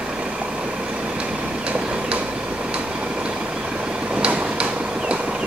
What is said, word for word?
(no speech)